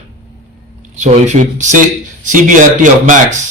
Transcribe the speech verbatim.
So if you say C B R T of max,